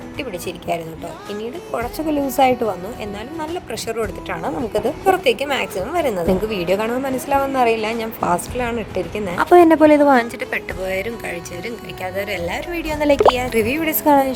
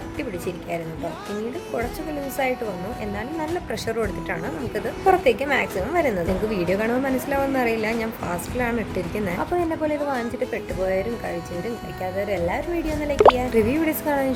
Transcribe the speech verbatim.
ഒട്ടിപ്പിടിച്ചിരിക്കുകയായിരുന്നു കേട്ടോ. പിന്നീട് കുറച്ചൊക്കെ ലൂസായിട്ട് വന്നു, എന്നാലും നല്ല പ്രഷർ കൊടുത്തിട്ടാണ് നമുക്കത് പുറത്തേക്ക് മാക്സിമം വരുന്നത്. നിങ്ങൾക്ക് വീഡിയോ കാണുമ്പോൾ മനസ്സിലാവുമെന്ന് അറിയില്ല, ഞാൻ ഫാസ്റ്റിലാണ് ഇട്ടിരിക്കുന്നത്. അപ്പോൾ എന്നെ പോലെ ഇത് വാങ്ങിച്ചിട്ട് പെട്ടുപോയവരും കഴിച്ചവരും കഴിക്കാത്തവരും എല്ലാവരും വീഡിയോ ഒന്ന് ലൈക്ക് ചെയ്യുക. റിവ്യൂ വീഡിയോസ് കാണാൻ